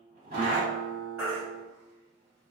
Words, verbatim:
(no speech)